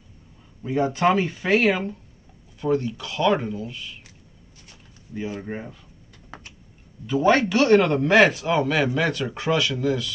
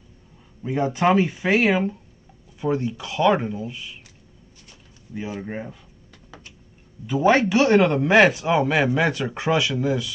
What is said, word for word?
We got Tommy Pham for the Cardinals. The autograph. Dwight Gooden of the Mets. Oh man, Mets are crushing this.